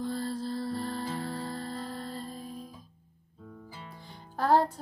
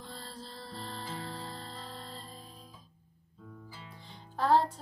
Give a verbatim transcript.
was a lie. I